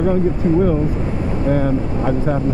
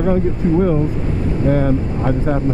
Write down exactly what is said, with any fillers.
We're gonna get two wheels, and I just happen to